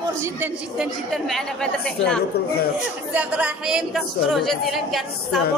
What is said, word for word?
جدا جدا جدا معنا في هذا الرحله. السي عبد الرحيم كنشكروه جزيلا، كان